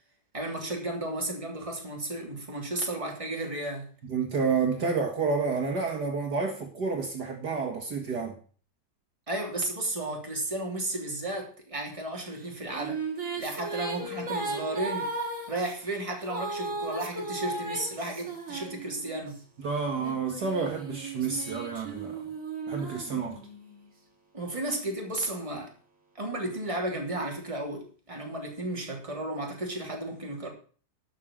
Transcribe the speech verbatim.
عمل ماتشات جامده ومواسم جامده، خاص في منص- في مانشستر وبعد كده جه الريال. ده انت متابع كوره بقى. انا لا، انا ضعيف في الكوره بس بحبها على بسيط يعني. ايوه بس بص، هو كريستيانو وميسي بالذات يعني كانوا اشهر اتنين في العالم. In لا this حتى لما ممكن احنا كنا صغيرين، رايح فين حتى لو مالكش في الكوره رايح جبت تيشيرت ميسي، رايح جبت تيشيرت كريستيانو. اه بس انا ما بحبش ميسي قوي يعني، لا بحب كريستيانو اكتر. وفي ناس كتير بص، هم هم الاثنين لعيبه جامدين على فكره قوي، يعني هم الاثنين مش هيتكرروا، ما اعتقدش ان حد ممكن يكرر.